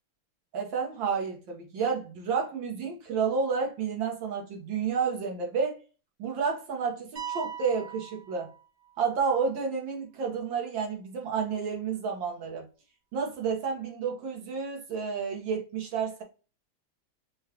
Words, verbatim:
Efendim hayır tabii ki. Ya rock müziğin kralı olarak bilinen sanatçı dünya üzerinde ve bu rock sanatçısı çok da yakışıklı. Hatta o dönemin kadınları yani bizim annelerimiz zamanları. Nasıl desem bin dokuz yüz yetmişler